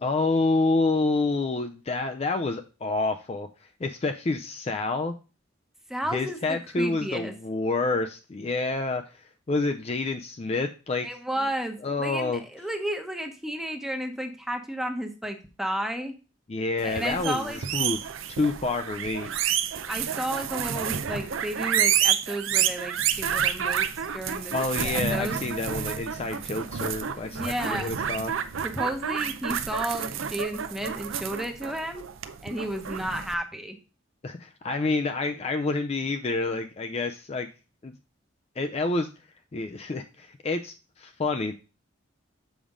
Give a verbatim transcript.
Oh, that that was awful. Especially Sal. Sal's His is the tattoo was the creepiest. worst. Yeah. Was it Jaden Smith? Like, It was like an oh, like he's like a teenager and it's like tattooed on his like thigh. yeah, And I that was saw like too too far for me. I saw like a little like they do like episodes where they like give little notes during the Oh yeah, I've episode. seen that one, the inside jokes, or I, I forget Yeah. what it's called. Supposedly he saw Jaden Smith and showed it to him, and he was not happy. I mean, I I wouldn't be either. Like, I guess like it, it was. It's funny